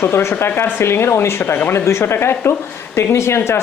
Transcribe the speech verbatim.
সতেরোশো টাকা আর সিলিংয়ের উনিশশো টাকা, মানে দুইশো টাকা একটু টেকনিশিয়ান চার্জ